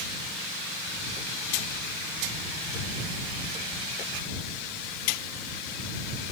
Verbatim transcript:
(no speech)